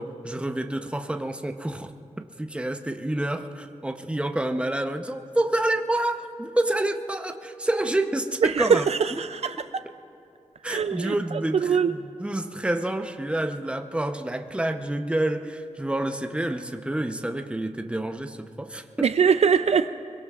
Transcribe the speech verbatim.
je revais deux, trois fois dans son cours, vu qu'il restait une heure, en criant comme un malade, en disant « Vous allez voir, vous allez voir, c'est un geste !» comme un... Du haut de douze treize ans, je suis là, je la porte, je la claque, je gueule, je vais voir le C P E. Le C P E, il savait qu'il était dérangé, ce prof.